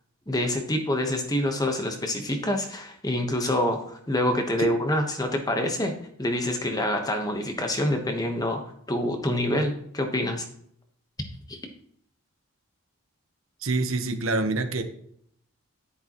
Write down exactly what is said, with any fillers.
de ese tipo, de ese estilo, solo se lo especificas e incluso luego que te dé una, si no te parece, le dices que le haga tal modificación dependiendo tu, tu nivel. ¿Qué opinas? Sí, sí, sí, claro. Mira que